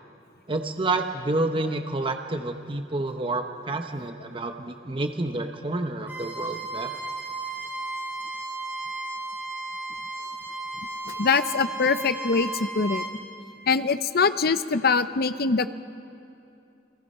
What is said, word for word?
It's like building a collective of people who are passionate about be- making their corner of the world better. That's a perfect way to put it. And it's not just about making the